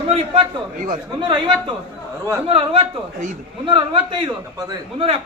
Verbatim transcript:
ಮುನ್ನೂರ ಇಪ್ಪತ್ತು ಮುನ್ನೂರ ಐವತ್ತು ಮುನ್ನೂರ ಅರವತ್ತು ಮುನ್ನೂರ ಅರವತ್ತೈದು ಮುನ್ನೂರ